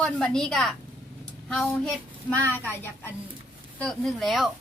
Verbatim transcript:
คนวันนี้ก็เฮาเฮ็ดมากะอยากอันเติบหนึ่งแล้ว